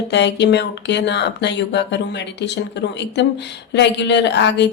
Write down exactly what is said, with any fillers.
होता है कि मैं उठ के ना अपना योगा करूं, मेडिटेशन करूं, एकदम रेगुलर आ गई